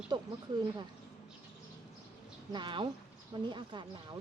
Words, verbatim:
ตกเมื่อคืนค่ะหนาววันนี้อากาศหนาว